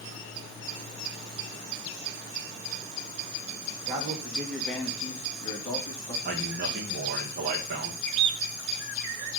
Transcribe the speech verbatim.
God will forgive your vanity, your adulterous. I knew nothing more until I found